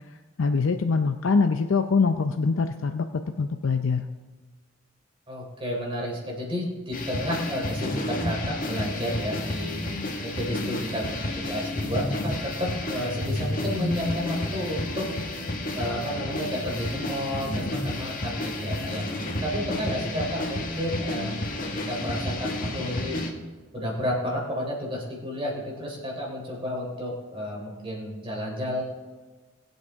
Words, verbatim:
Nah, biasanya cuman makan, habis itu aku nongkrong sebentar di Starbucks tetep untuk belajar. Oke, menarik sekali. Jadi di tengah, eee, kesibukan Kakak belajar ya, di mengikuti studi Kakak ketika S dua, Kakak tetap, eee, sebisa mungkin menyediakan waktu untuk, eee, apa namanya, kayak pergi ke mall dan makan-makan gitu ya, Kak, ya. Tapi pernah nggak sih Kakak mungkin, eee, ketika merasakan, "Aduh ini udah berat banget pokoknya tugas di kuliah," gitu, terus Kakak mencoba untuk, eee, mungkin jalan-jalan